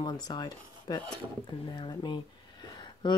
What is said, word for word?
one side. But now let me